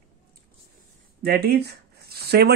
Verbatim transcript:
that is seven